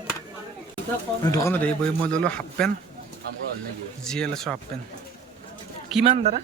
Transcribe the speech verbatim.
দোকানত এই বহি মই ল'লোঁ হাফ পেণ্ট জি এল এছৰ হাফ পেণ্ট কিমান দাদা